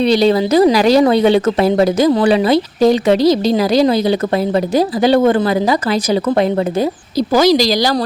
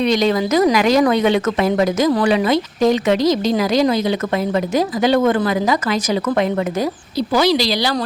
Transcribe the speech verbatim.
இலை வந்து நிறைய நோய்களுக்கு பயன்படுது. மூல நோய், தேல்கடி, இப்படி நிறைய நோய்களுக்கு பயன்படுது. அதில் ஒரு மருந்தாக காய்ச்சலுக்கும் பயன்படுது. இப்போ இந்த எல்லா